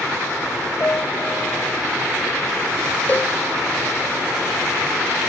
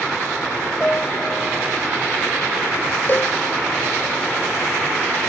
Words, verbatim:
(no speech)